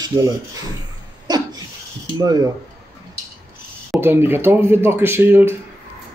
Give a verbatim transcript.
Schneller. Naja. Dann die Kartoffel wird noch geschält.